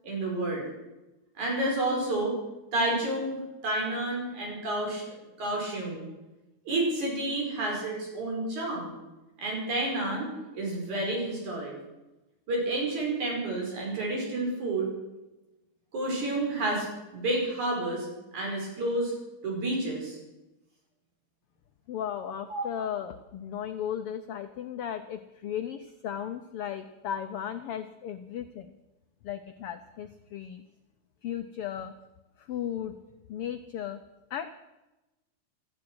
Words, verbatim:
in the world. And there's also Taichung, Tainan, and Kaosh- Kaohsiung. Each city has its own charm, and Tainan is very historic. With ancient temples and traditional food, Kaohsiung has big harbors and is close to beaches. Wow, after knowing all this, I think that it really sounds like Taiwan has everything. Like it has history, future, food, nature, and